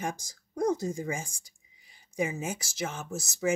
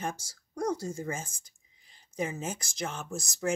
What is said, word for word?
cups will do the rest. Their next job was spreading